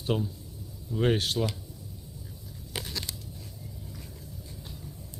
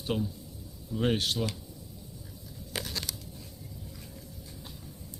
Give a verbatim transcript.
Там вийшла.